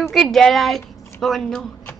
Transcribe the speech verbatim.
Look at that, I don't know.